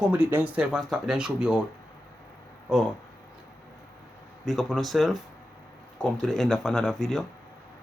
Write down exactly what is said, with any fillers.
come with it themselves and start then should be out. Oh, big up on yourself. Come to the end of another video.